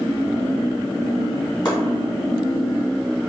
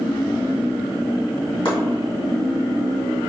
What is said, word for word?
(no speech)